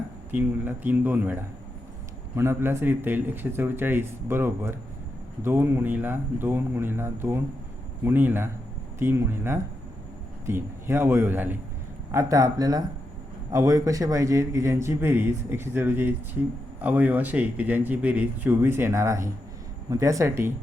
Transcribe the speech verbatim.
तीन गुणिले तीन दोन वेळा, म्हणून आपल्याला असं लिहिता येईल एकशे चव्वेचाळीस बरोबर दोन गुणिले दोन गुणिले दोन गुणिले तीन गुणिले तीन हे अवयव झाले. आता आपल्याला अवयव कसे पाहिजेत की ज्यांची बेरीज एकशे चव्वेचाळीसची अवयव असे की ज्यांची बेरीज चोवीस येणार आहे. मग त्यासाठी